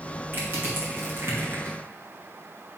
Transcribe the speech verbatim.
(no speech)